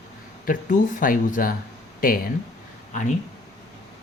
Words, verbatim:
तर to five जा ten आणि